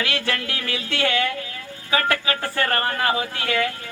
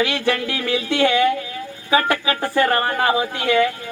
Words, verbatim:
हरी झंडी मिलती है, कट कट से रवाना होती है।